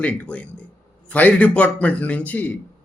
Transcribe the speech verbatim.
Complaint పోయింది. Fire department నుంచి